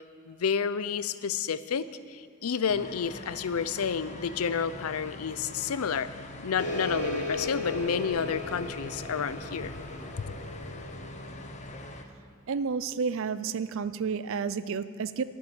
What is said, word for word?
very specific, even if, as you were saying, the general pattern is similar, not, not only with Brazil, but many other countries around here. And mostly have same country as a good as good